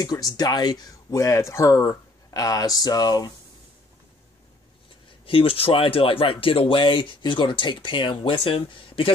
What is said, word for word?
secrets die with her. Uh, so he was trying to like right get away. He was going to take Pam with him because